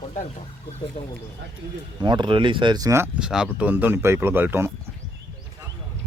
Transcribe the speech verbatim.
Motor release ஆயிடுச்சுங்க. சாப்பிட்டு வந்தோம். நீ பைப்பில் கழட்டணும்.